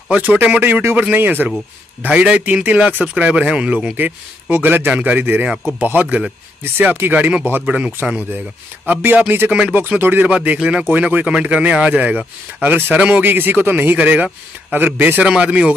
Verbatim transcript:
और छोटे मोटे यूट्यूबर्स नहीं हैं सर, वो ढाई ढाई तीन तीन लाख सब्सक्राइबर हैं उन लोगों के, वो गलत जानकारी दे रहे हैं आपको, बहुत गलत, जिससे आपकी गाड़ी में बहुत बड़ा नुकसान हो जाएगा। अब भी आप नीचे कमेंट बॉक्स में थोड़ी देर बाद देख लेना, कोई ना कोई कमेंट करने आ जाएगा। अगर शर्म होगी किसी को तो नहीं करेगा, अगर बेशर्म आदमी होगा